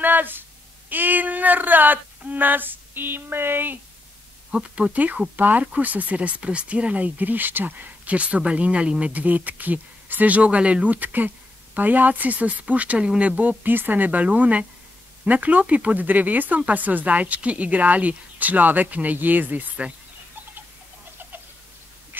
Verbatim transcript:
нас in rad nas imej. Ob poteh v parku so se razprostirala igrišča, kjer so balinali medvedki, se žogale lutke, pajaci so spuščali v nebo pisane balone, na klopi pod drevesom pa so zajčki igrali človek ne jezi se.